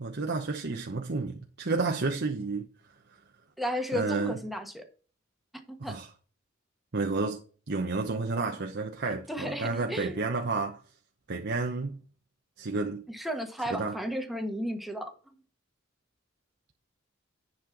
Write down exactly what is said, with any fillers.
啊，这个大学是以什么著名的？这个大学是以这大学是个综合性大学。啊，美国的有名的综合性大学实在是太多了，但是在北对，边的话，北边几个你顺着猜吧，反几个大，正这个城市你一定知道。